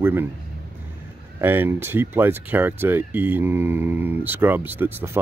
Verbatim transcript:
women, and he plays a character in Scrubs that's the